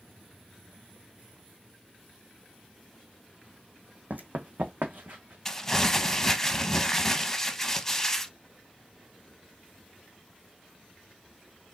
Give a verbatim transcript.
(no speech)